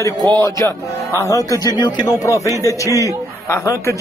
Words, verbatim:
misericórdia, arranca de mim o que não provém de ti, arranca de